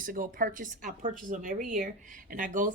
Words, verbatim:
to go purchase. I purchase them every year, and I go